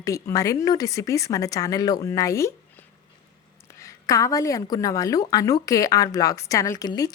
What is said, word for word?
మరెన్నో రెసిపీస్ మన ఛానల్లో ఉన్నాయి. కావాలి అనుకున్న వాళ్ళు అను కేఆర్ వ్లాగ్స్ ఛానల్కి వెళ్ళి